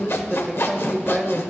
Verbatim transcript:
Perfectamente igual.